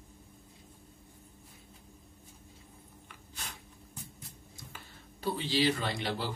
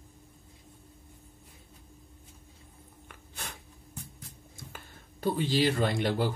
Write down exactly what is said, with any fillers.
तो ये ड्राइंग लगभग